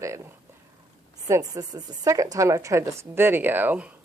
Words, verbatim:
Since this is the second time I've tried this video,